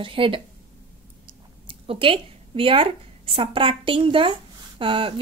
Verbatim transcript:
head. Okay, we are subtracting the uh,